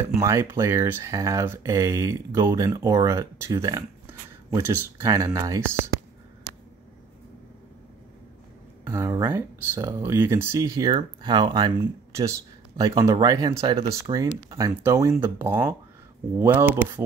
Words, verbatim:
my players have a golden aura to them, which is kind of nice. All right, so you can see here how I'm just, like on the right hand side of the screen, I'm throwing the ball well before